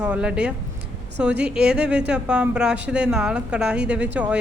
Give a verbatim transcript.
Solid ਆ। ਸੋ ਜੀ ਇਹਦੇ ਵਿੱਚ ਆਪਾਂ ਬਰਸ਼ ਦੇ ਨਾਲ ਕੜਾਹੀ ਦੇ ਵਿੱਚ